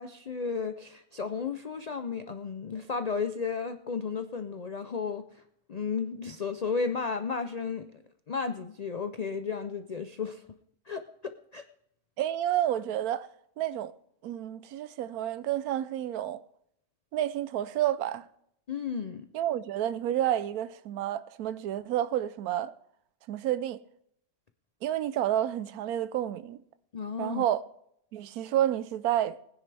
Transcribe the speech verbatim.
去小红书上面，嗯，发表一些共同的愤怒，然后，嗯，所所谓骂骂声骂几句，OK，这样就结束了。因因为我觉得那种，嗯，其实写同人更像是一种内心投射吧。嗯因为我觉得你会热爱一个什么什么角色或者什么什么设定，因为你找到了很强烈的共鸣，然哦后与其说你是在